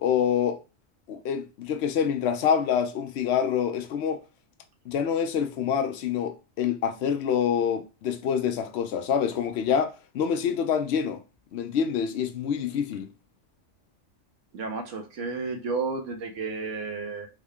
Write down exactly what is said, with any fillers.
o eh, yo qué sé, mientras hablas, un cigarro, es como, ya no es el fumar, sino el hacerlo después de esas cosas, ¿sabes? Como que ya no me siento tan lleno, ¿me entiendes? Y es muy difícil. Ya, macho, es que yo desde que